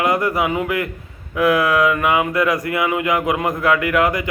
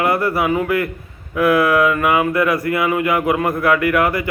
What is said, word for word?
ਤੇ ਸਾਨੂੰ ਵੀ ਨਾਮ ਦੇ ਰਸੀਆਂ ਨੂੰ ਜਾਂ ਗੁਰਮੁਖ ਗਾਡੀ ਰਾਹ ਤੇ